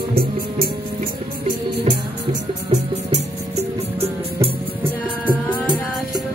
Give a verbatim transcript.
(no speech)